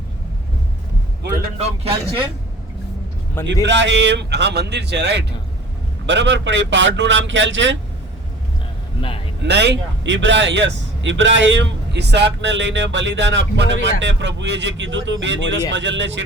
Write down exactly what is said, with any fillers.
Golden dome ખ્યાલ છે? ઇબ્રાહિમ હા મંદિર છે રાઈટ બરાબર પણ એ પહાડનું નામ ખ્યાલ છે? નહીં. ઇબ્રાહિમ યસ ઇબ્રાહિમ ઈસાક ને લઈને બલિદાન આપવા માટે પ્રભુએ જે કીધું હતું બે દિવસ મજલને